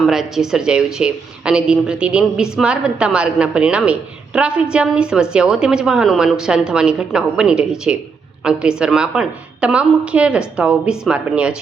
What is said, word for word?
સામ્રાજ્ય સર્જાયું છે અને દિન પ્રતિદિન બિસ્માર બનતા માર્ગના પરિણામે ટ્રાફિક જામની સમસ્યાઓ તેમજ વાહનોમાં નુકસાન થવાની ઘટનાઓ બની રહી છે. અંકલેશ્વરમાં પણ તમામ મુખ્ય રસ્તાઓ બિસ્માર બન્યા છે.